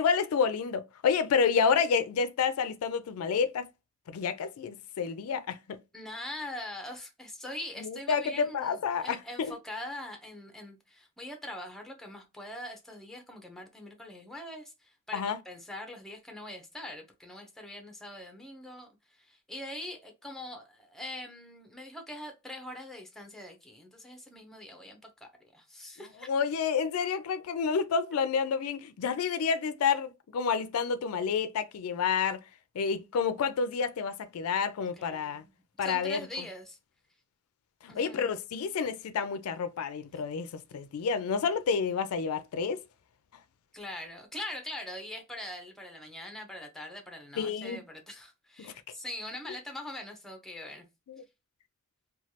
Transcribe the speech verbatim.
igual estuvo lindo. Oye, pero y ahora ya, ya estás alistando tus maletas, porque ya casi es el día. Nada, uf, estoy, estoy Mira, muy ¿qué te bien pasa? en- enfocada en, en... Voy a trabajar lo que más pueda estos días, como que martes, miércoles y jueves, para Ajá, compensar los días que no voy a estar, porque no voy a estar viernes, sábado y domingo. Y de ahí, eh, como em, me dijo que es a tres horas de distancia de aquí, entonces ese mismo día voy a empacar ya. oye, en serio creo que no lo estás planeando bien. Ya deberías de estar como alistando tu maleta, que llevar, eh, como cuántos días te vas a quedar, como Ok. para, Son para tres ver. cómo- días. Oye, Ujú. pero sí se necesita mucha ropa dentro de esos tres días. No solo te vas a llevar tres. Claro, claro, claro. Y es para, el- para la mañana, para la tarde, para la noche, Sí. para todo. Sí, una maleta más o menos tengo que llevar.